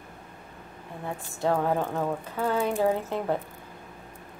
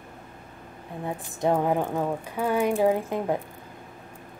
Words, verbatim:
And that's stone. I don't know what kind or anything, but